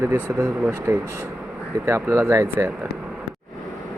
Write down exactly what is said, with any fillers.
दिसत आहे तुम्हाला स्टेज, तिथे आपल्याला जायचं आहे आता.